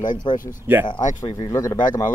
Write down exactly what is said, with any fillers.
Leg presses? Yeah. Uh, actually, if you look at the back of my